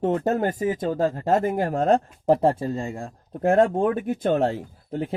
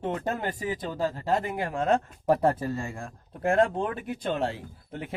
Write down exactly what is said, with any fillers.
Total में से ये चौदह घटा देंगे, हमारा पता चल जाएगा। तो कह रहा है बोर्ड की चौड़ाई, तो लिखेंगे